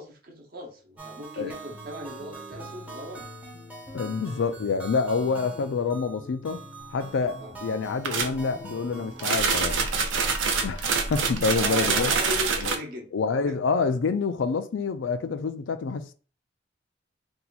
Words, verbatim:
فكرته خالص، ممكن ياخد ثمن اللي هو كان اسمه غرامه بالظبط يعني. لا هو اخد غرامه بسيطه حتى يعني عادل امام لا بيقول له انا مش معايا غرامه وعايز اه اسجني وخلصني وبقى كده الفلوس بتاعتي ما حدش